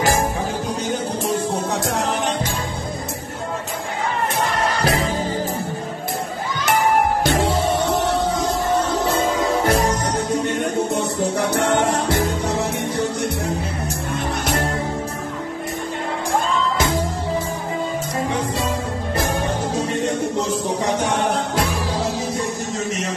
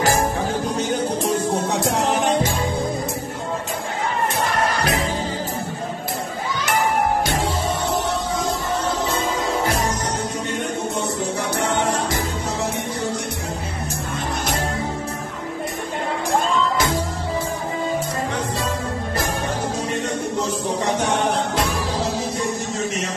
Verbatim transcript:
Let's go.